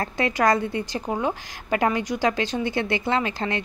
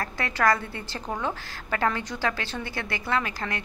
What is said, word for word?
একটাই ট্রায়াল দিতে ইচ্ছে করলো, বাট আমি জুতার পেছন দিকে দেখলাম এখানে